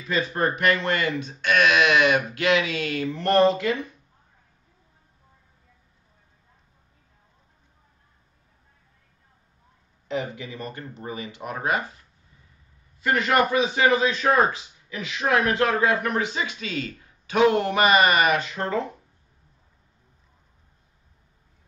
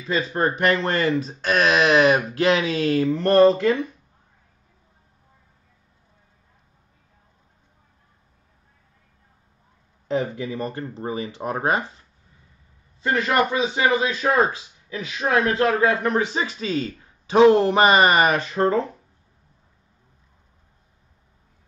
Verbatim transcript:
Pittsburgh Penguins, Evgeny Malkin. Evgeny Malkin, brilliant autograph. Finish off for the San Jose Sharks, enshrinement autograph number sixty, Tomas Hertl.